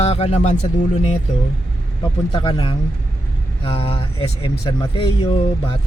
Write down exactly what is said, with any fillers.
ka naman sa dulo nito, papunta ka ng uh, S M San Mateo, Bata